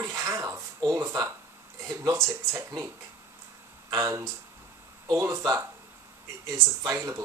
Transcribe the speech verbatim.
already have all of that hypnotic technique, and all of that is available